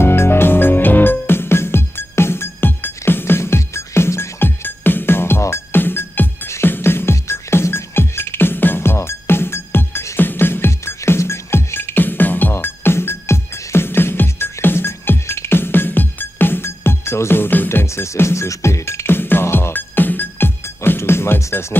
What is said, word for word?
So, so, du denkst, es ist zu spät. Aha. Und du meinst das nicht